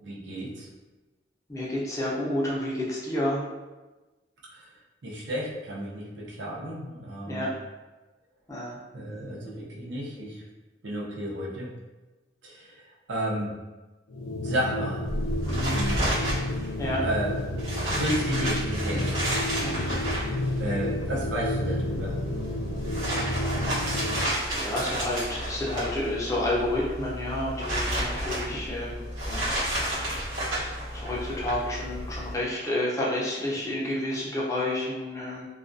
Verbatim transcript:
Wie geht's? Mir geht's sehr gut und wie geht's dir? Nicht schlecht, kann mich nicht beklagen. Ja, Ähm, äh, äh, also wirklich nicht. Ich bin okay heute. Ähm, Sag mal, ja, äh, künstliche Intelligenz, äh, was weißt du darüber? ja, es sind halt es sind halt, äh, so Algorithmen, ja, die natürlich, ähm, heutzutage schon schon recht, äh, verlässlich in gewissen Bereichen, ähm